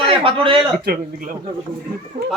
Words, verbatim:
Patrudu